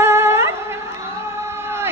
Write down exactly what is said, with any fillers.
(no speech)